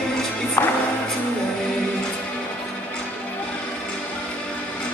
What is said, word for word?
(no speech)